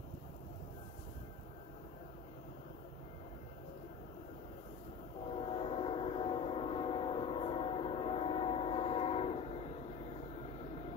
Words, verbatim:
(no speech)